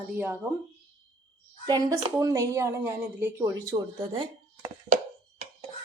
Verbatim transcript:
മതിയാകും. രണ്ട് സ്പൂൺ നെയ്യാണ് ഞാൻ ഇതിലേക്ക് ഒഴിച്ചു കൊടുത്തത്.